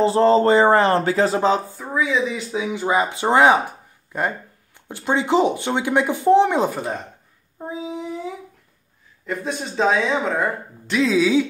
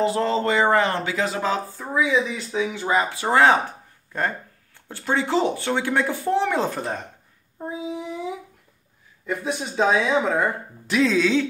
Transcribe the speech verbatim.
all the way around because about three of these things wraps around. Okay? Which is pretty cool. So we can make a formula for that. If this is diameter, D,